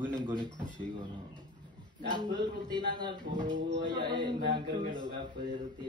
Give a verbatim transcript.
Neng gue kursi kono. Kabel rutin anggar boy, ya nganggur ngelo kabel rutin.